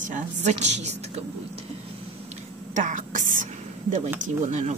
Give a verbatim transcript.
Сейчас зачистка будет. Такс. Давайте его, наверное,